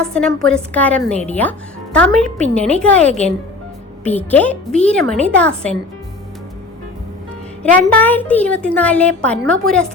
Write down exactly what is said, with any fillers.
കമലഹാസനം പുരസ്കാരം നേടിയ തമിഴ് പിന്നണി ഗായകൻ പി കെ വീരമണി ദാസൻ. രണ്ടായിരത്തി ഇരുപത്തിനാലിലെ പത്മ പുരസ്കാരം